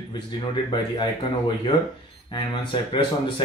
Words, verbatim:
which denoted by the icon over here, and once I press on the